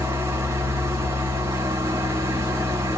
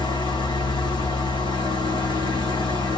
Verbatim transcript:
(no speech)